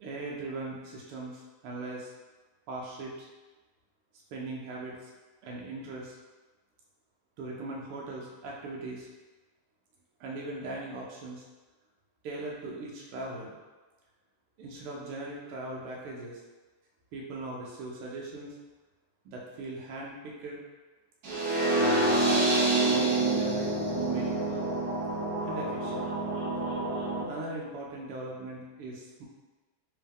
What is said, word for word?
A I-driven systems analyze past trips, spending habits and interests to recommend hotels, activities, and even dining options tailored to each traveler. Instead of generic travel packages, people now receive suggestions that feel hand-picked more meaningful and efficient. Another important development is